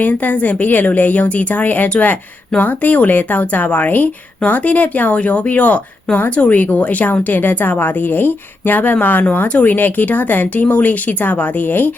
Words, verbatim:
ရင်းတန်းစင်ပေးတယ်လို့လည်းယုံကြည်ကြတဲ့အတွက်နွားသေးကိုလည်းတောက်ကြပါတယ်။နွားသေးနဲ့ပြောင်ရောပြီးတော့နွားချိုတွေကိုအယောင်တင်တတ်ကြပါသေးတယ်။ညဘက်မှာနွားချိုတွေနဲ့ဂီတသံတီးမုတ်လေးရှိကြပါသေးတယ်